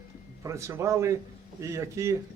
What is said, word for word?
працювали і які